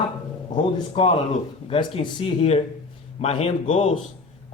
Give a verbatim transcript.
Hold this collar, look. You guys can see here, my hand goes